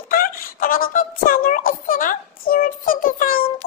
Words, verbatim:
तो मैंने कहा चलो इससे ना क्यूट से डिजाइन